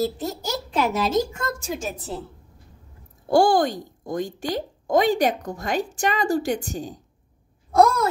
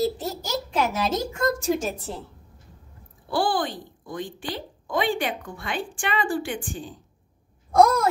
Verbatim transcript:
এতে একটা গাড়ি খুব ছুটেছে। ওই ওইতে ওই দেখো ভাই চাঁদ উঠেছে।